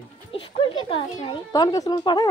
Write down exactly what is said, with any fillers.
School के पास है। कौन के स्कूल में पढ़े?